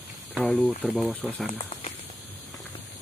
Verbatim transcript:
terlalu terbawa suasana.